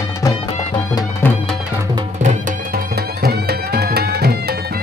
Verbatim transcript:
(no speech)